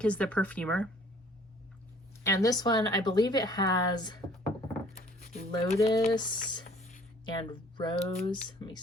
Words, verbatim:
is the perfumer. And this one, I believe it has lotus and rose. Let me